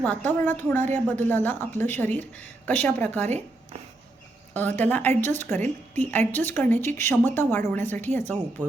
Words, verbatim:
वातावरणात होणाऱ्या बदलाला आपलं शरीर कशा प्रकारे त्याला ॲडजस्ट करेल, ती ॲडजस्ट करण्याची क्षमता वाढवण्यासाठी याचा उपयोग